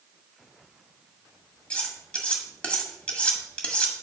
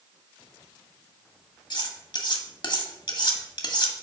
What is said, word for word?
(no speech)